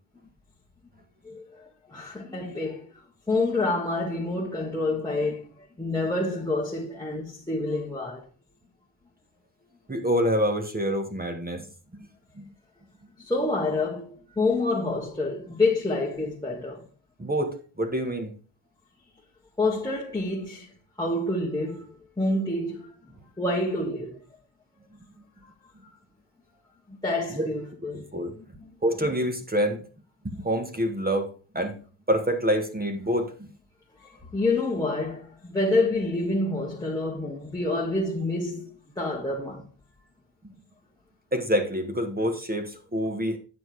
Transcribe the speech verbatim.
Epic. Home drama, remote control fight, neighbors gossip, and sibling war. We all have our share of madness. So, Arab, home or hostel, which life is better? Both. What do you mean? Hostel teach how to live, home teach why to live. That's beautiful. Full. Hostel gives strength, homes give love, and perfect lives need both. You know what? Whether we live in hostel or home, we always miss the other one. Exactly, because both shapes who we